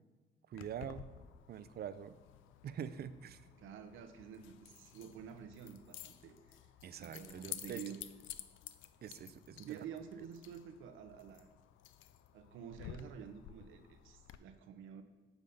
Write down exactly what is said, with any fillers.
Cuidado con el corazón. Claro, claro, es que es, lo pone la presión bastante. Exacto, yo de hecho, es, es, es un tema. Digamos que esto es respecto a, a, la, a cómo se ha ido desarrollando como el, el, la comida